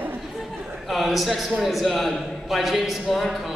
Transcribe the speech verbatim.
Uh, this next one is uh, by James Blunt.